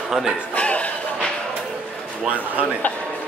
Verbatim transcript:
Hundred. One hundred.